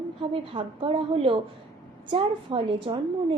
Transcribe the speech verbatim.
ভাবে ভাগ করা হলো, যার ফলে জন্ম